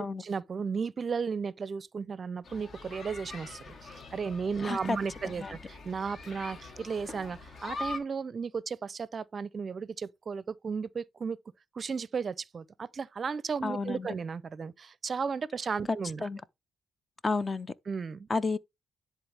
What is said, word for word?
అవును. వచ్చినప్పుడు నీ పిల్లలు నిన్నెట్లా చూసుకుంటున్నారన్నప్పుడు నీకొక రియలైజేషన్ ఒస్తది. అరే! నేను ఆ! మా అమ్మని ఎట్లా ఖచ్చితంగా చేశా? అండి. నా నా ఇట్లా చేశాంగా. ఆ టైంలో నీకొచ్చే పశ్చాత్తాపానికి నువ్వెవడికి చెప్పుకోలేక కుంగిపోయి కుమి కు కృషించిపోయి చచ్చిపోతావు. అట్లా అలాంటి చావు అవునండి. మనకెందుకండి నాకర్థం చావంటే ప్రశాంతంగుండాలి. ఖచ్చితంగా. అవునండి. హ్మ్. అది